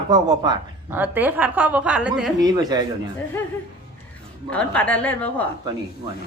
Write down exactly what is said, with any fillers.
ข้อบ่พลาดเออเตะฟาดข้อบ่พลาดเลยเตะหนีไปใส่เดี๋ยวนี้เอาปัดดันเล่นมาพอตัวนี้งวดนี้